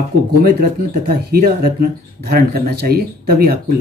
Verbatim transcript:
आपको गोमेद रत्न तथा हीरा रत्न धारण करना चाहिए, तभी आपको